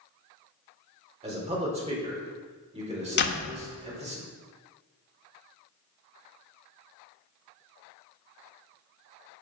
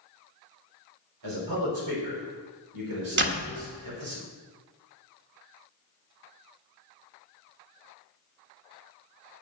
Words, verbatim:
As a public speaker, you can emphasize emphasize